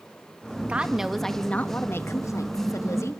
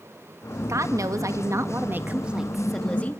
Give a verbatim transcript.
God knows I do not want to make complaints, said Lizzie.